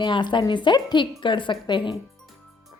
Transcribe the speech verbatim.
आसानी से ठीक कर सकते हैं।